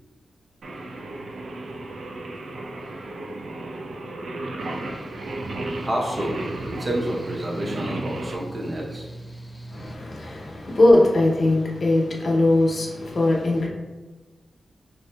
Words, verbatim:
How so? In terms of preservation or something else? Both, I think, it allows for